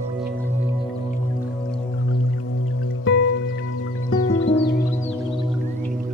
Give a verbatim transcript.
(no speech)